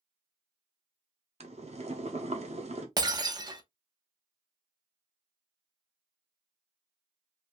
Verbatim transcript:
(no speech)